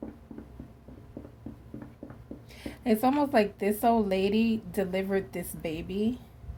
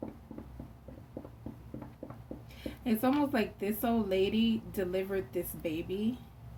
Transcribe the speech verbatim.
It's almost like this old lady delivered this baby